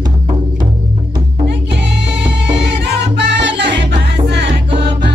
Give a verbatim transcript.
(no speech)